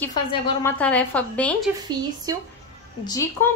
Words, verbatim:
que fazer agora uma tarefa bem difícil de comer.